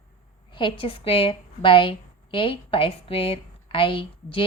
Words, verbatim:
H square by eight pi square I J